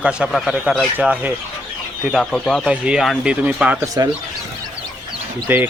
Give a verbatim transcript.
कशा प्रकारे करायचे आहे ते दाखवतो. आता ही अंडी तुम्ही पाहत असाल इथे एक